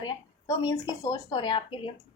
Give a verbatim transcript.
रहे हैं, तो मीन्स की सोच तो रहे हैं आपके लिए।